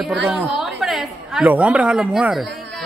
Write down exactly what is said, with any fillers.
Perdón. Los hombres, los hombres a las mujeres.